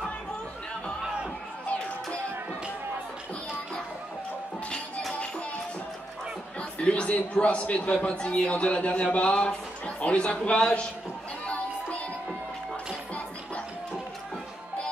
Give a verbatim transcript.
L'usine CrossFit Repentigny rendu à la dernière barre. On les encourage.